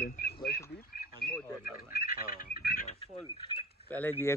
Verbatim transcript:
वैसे भी हाँ पहले जी